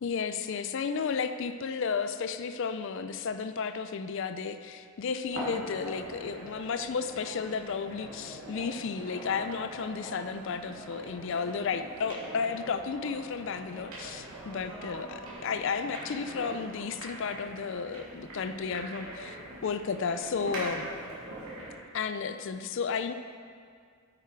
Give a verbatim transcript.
Yes, yes. I know, like people, uh, especially from uh, the southern part of India, they they feel it uh, like uh, mu- much more special than probably we feel. Like I am not from the southern part of uh, India, although right, oh, I am talking to you from Bangalore, but uh, I I am actually from the eastern part of the country. I'm from Kolkata, so um, and it's, so I